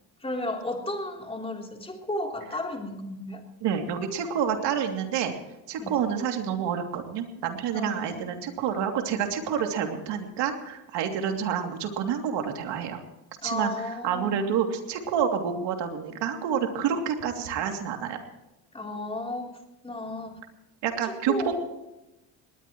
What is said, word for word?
그러면 어떤 언어를 써요? 체코어가 따로 있는 건가요? 네, 여기 체코어가 따로 있는데 네. 체코어는 사실 너무 어렵거든요. 남편이랑 아, 아이들은 체코어로 하고 제가 체코어를 잘 못하니까 아이들은 저랑 무조건 한국어로 대화해요. 그렇지만 아, 아무래도 체코어가 모국어다 보니까 한국어를 그렇게까지 잘하진 않아요. 아, 그렇구나. 약간 교포, 체코,